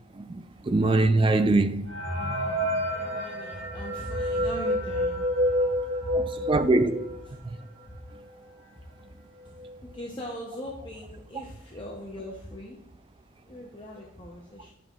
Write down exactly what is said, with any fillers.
Good morning. How you doing? I'm fine. How are you doing? I'm super great. Okay, so I was hoping if um, you're free, we could have a conversation.